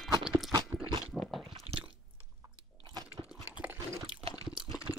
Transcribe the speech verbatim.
(no speech)